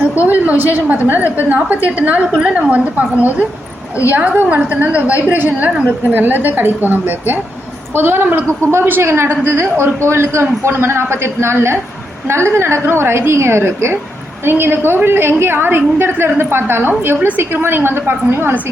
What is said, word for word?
அந்த கோவில் விசேஷம் பார்த்தோம்னா இப்போ நாற்பத்தி எட்டு நாளுக்குள்ளே நம்ம வந்து பார்க்கும்போது யாகம் நடத்தினா அந்த வைப்ரேஷன்லாம் நம்மளுக்கு நல்லதாக கிடைக்கும். நம்மளுக்கு பொதுவாக நம்மளுக்கு கும்பாபிஷேகம் நடந்தது ஒரு கோவிலுக்கு நம்ம போனோம்னா நாற்பத்தெட்டு நாளில் நல்லது நடக்கிற ஒரு ஐதீகம் இருக்குது. நீங்கள் இந்த கோவில் எங்கே யார் இந்த இடத்துல இருந்து பார்த்தாலும் எவ்வளோ சீக்கிரமாக நீங்கள் வந்து பார்க்க முடியும் அவ்வளோ சீக்கிரம்